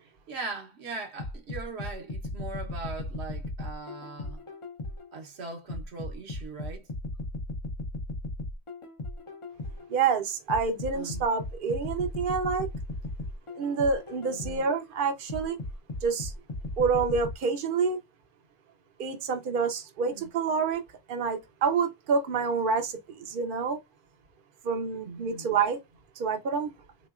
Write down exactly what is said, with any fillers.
Yeah, yeah, uh, you're right. It's more about like uh, a self control issue, right? Yes, I didn't stop eating anything I like in the in this year actually. Just would only occasionally eat something that was way too caloric, and like I would cook my own recipes, you know, from me to like to like what I'm